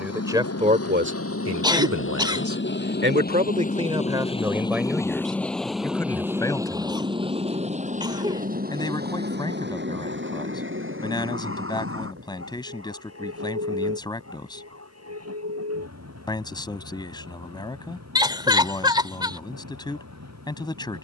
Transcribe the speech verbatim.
knew that Jeff Thorpe was in Cuban lands and would probably clean up half a million by New Year's. You couldn't have failed to know. And they were quite frank about their enterprise. Bananas and tobacco in the plantation district reclaimed from the insurrectos. Science Association of America, to the Royal Colonial Institute, and to the Church